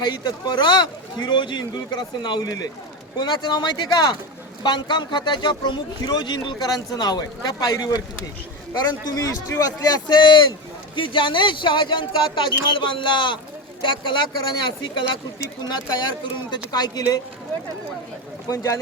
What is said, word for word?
काही तत्पर हिरोजी इंदुलकर असं नाव लिहिलंय. कोणाचं नाव माहितीये का? बांधकाम खात्याच्या प्रमुख हिरोजी इंदुलकरांचं नाव आहे त्या पायरीवर तिथे. कारण तुम्ही हिस्ट्री वाचली असेल की ज्याने शहाजहानचा ताजमहाल बांधला त्या कलाकाराने अशी कलाकृती पुन्हा तयार करून त्याचे काय केले. पण ज्याने